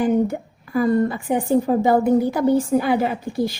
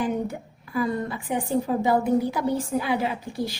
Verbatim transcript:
and um, accessing for building database and other applications.